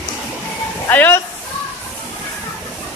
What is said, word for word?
Ayos!